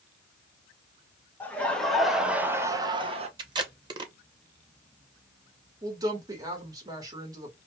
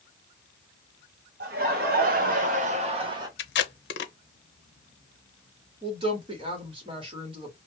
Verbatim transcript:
We'll dump the Atom Smasher into the